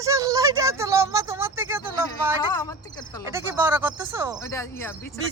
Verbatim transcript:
মাশাআল্লাহ, এটা তো লম্বা, তোমার থেকে তো লম্বা। এটা আমার থেকে তো লম্বা। এটা কি বড় করতেছো? ওটা ইয়া বিচ